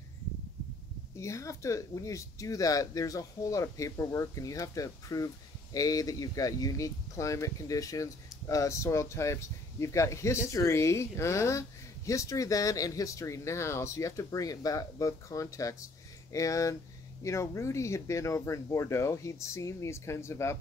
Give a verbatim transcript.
you have to, when you do that, there's a whole lot of paperwork, and you have to prove, A, that you've got unique climate conditions, uh, soil types, you've got history, history. Uh, yeah. history then and history now, so you have to bring it back, both contexts. And, you know, Rudy had been over in Bordeaux, he'd seen these kinds of applications.